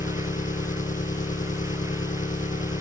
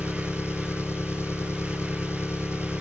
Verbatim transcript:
(no speech)